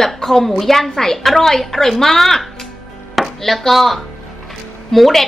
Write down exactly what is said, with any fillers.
แบบคอหมูย่างใส่อร่อยอร่อยมากแล้วก็หมูเด็ด